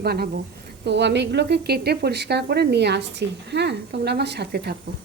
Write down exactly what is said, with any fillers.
বানাবো। তো আমি এগুলোকে কেটে পরিষ্কার করে নিয়ে আসছি। হ্যাঁ, তোমরা আমার সাথে থাকো।